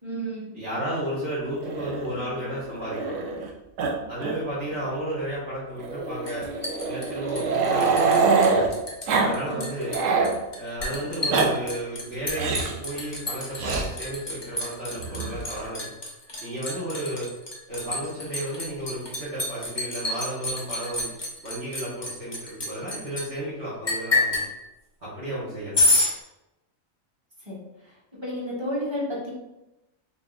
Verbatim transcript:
யாராவது ஒரு சிலர் நூத்துக்கு வந்து ஒரு ஆள் வேணா சம்பாதிக்கலாம். அதுவுமே பார்த்தீங்கன்னா, அவங்களும் நெறைய பணத்த விட்டுருப்பாங்க. இல்ல திரும்ப ஒரு புதுசா ஆரம்பிச்சிருப்பாங்க. அதனால வந்து அ அது வந்து ஒரு வேலைக்கு போயி பணத்த பார்த்து சேமிச்சு வைக்கிற பணத்த அதில போடுறதெல்லாம் காரணம். நீங்க வந்து ஒரு அ பங்குச்சந்தைய வந்து நீங்க ஒரு பிக்ஸட் டெபாசிட் இல்ல மாதந்தோறும் பணம் வங்கிகள்ல போட்டு சேமிக்கிறதுக்கு பதிலா, இதில சேமிக்கலாம். பங்குல அப்படியே அவங்க செய்யலாம். சரி. இப்ப நீங்க இந்த தோல்விகள் பத்தி